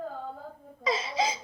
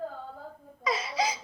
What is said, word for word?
(no speech)